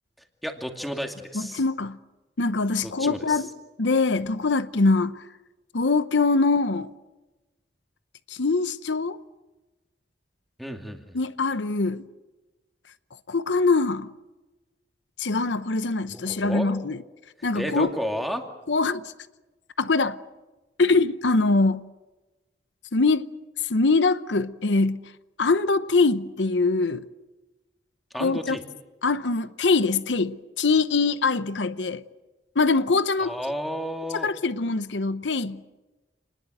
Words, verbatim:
いや、どっちも大好きでどっちす。もか。なんか私、どっち紅茶もです。で、どこだっけな、東京の錦糸町うんうんうん。にある、ここかな、違うな、これじゃない。ちょっどと調べますこね。なんかえ、どこう、ここう、あ、これだ。あの、すみ、墨田区、えーアンドテイっていうアン紅茶、ドティー。あ、うん、テイです、テイ。ティーイーアイ って書いて、まあでも紅茶の、紅茶から来てるとあ思うんですけど、テイ